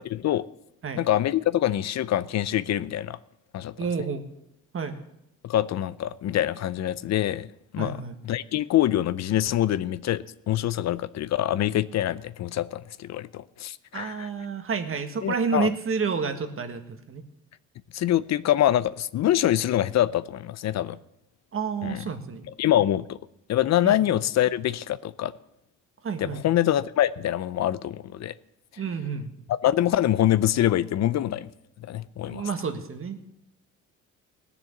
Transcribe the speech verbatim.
ていうと、なんかアはい。メリカとかにいっしゅうかん研修行けるみたいな話だったんですね。ほうほう。はい。とか、あとなんか、みたいな感じのやつで、はいはまあ、い。大金工業のビジネスモデルにめっちゃ面白さがあるかっていうか、アメリカ行きたいなみたいな気持ちだったんですけど、割と。ああ、はいはい。そこらで、辺のまあ、熱量がちょっとあれだったんですかね。質量っていうか、まあなんか、文章にするのが下手だったと思いますね、多分。うああ、そうなんん。ですね。今思うと。やっぱな、はい。何を伝えるべきかとかって、やっぱはいはい。本音と建前みたいなものもあると思うので、うんあ何でもかんでも本音ぶつければいいってもんでもないみたいなね、思いうん。ます。まあそうですよね。